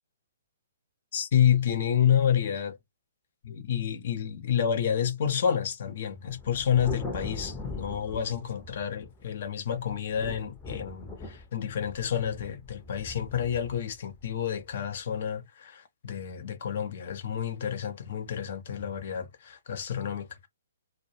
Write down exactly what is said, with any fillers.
Sí, tiene una variedad y, y- y la variedad es por zonas también, es por zonas del país. No vas a encontrar eh, la misma comida en, en- en diferentes zonas de- del país. Siempre hay algo distintivo de cada zona de, de Colombia. Es muy interesante, es muy interesante la variedad gastronómica.